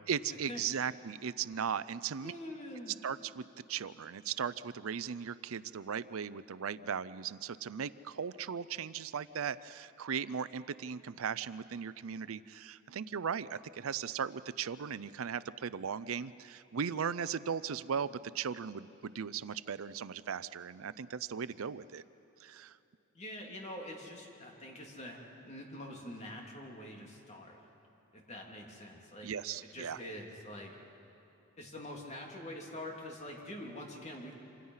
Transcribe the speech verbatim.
It's exactly, it's not, and to me, it starts with the children. It starts with raising your kids the right way with the right values, and so to make cultural changes like that, create more empathy and compassion within your community, I think you're right. I think it has to start with the children, and you kinda have to play the long game. We learn as adults as well, but the children would would do it so much better and so much faster, and I think that's the way to go with it. Yes, yeah.